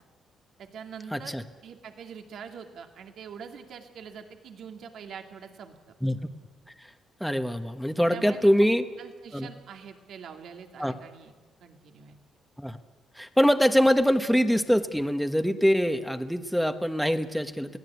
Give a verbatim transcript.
त्याच्यानंतर अच्छा. हे पॅकेज रिचार्ज होतं आणि ते एवढंच रिचार्ज केलं जातं, की जूनच्या पहिल्या आठवड्यात संपतं. अरे वाह! वाह! म्हणजे थोडक्यात त्यामुळे ते तुम्ही अ कॉम्पल्सेशन आहेत ते लावलेलेच आहेत हां. आणि कंटिन्यू आहेत. हां. पण मग त्याच्यामध्ये पण फ्री दिसतंच की म्हणजे जरी ते अगदीच आपण नाही रिचार्ज केलं तर